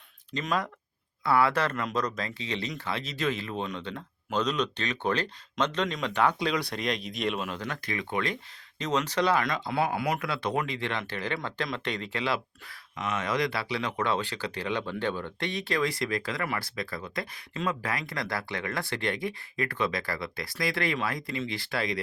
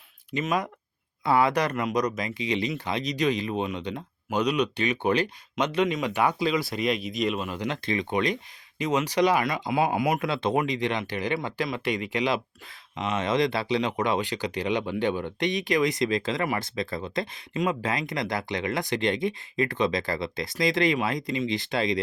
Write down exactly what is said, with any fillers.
ನಿಮ್ಮ ಆಧಾರ್ ನಂಬರು ಬ್ಯಾಂಕಿಗೆ ಲಿಂಕ್ ಆಗಿದೆಯೋ ಇಲ್ವೋ ಅನ್ನೋದನ್ನು ಮೊದಲು ತಿಳ್ಕೊಳ್ಳಿ. ಮೊದಲು ನಿಮ್ಮ ದಾಖಲೆಗಳು ಸರಿಯಾಗಿದೆಯೋ ಇಲ್ವೋ ಅನ್ನೋದನ್ನು ತಿಳ್ಕೊಳ್ಳಿ. ನೀವು ಒಂದು ಸಲ ಹಣ ಅಮೌ ಅಮೌಂಟನ್ನು ತೊಗೊಂಡಿದ್ದೀರಾ ಅಂತ ಹೇಳಿದ್ರೆ ಮತ್ತೆ ಮತ್ತೆ ಇದಕ್ಕೆಲ್ಲ ಯಾವುದೇ ದಾಖಲೆನೂ ಕೂಡ ಅವಶ್ಯಕತೆ ಇರಲ್ಲ, ಬಂದೇ ಬರುತ್ತೆ. ಈ ಕೆ ವೈ ಸಿ ಬೇಕಂದರೆ ಮಾಡಿಸ್ಬೇಕಾಗುತ್ತೆ. ನಿಮ್ಮ ಬ್ಯಾಂಕಿನ ದಾಖಲೆಗಳನ್ನ ಸರಿಯಾಗಿ ಇಟ್ಕೋಬೇಕಾಗುತ್ತೆ. ಸ್ನೇಹಿತರೆ, ಈ ಮಾಹಿತಿ ನಿಮ್ಗೆ ಇಷ್ಟ ಆಗಿದೆ